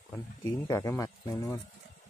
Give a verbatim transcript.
còn kín cả cái mặt này luôn.